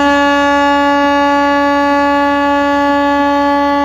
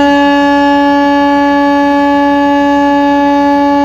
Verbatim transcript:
(no speech)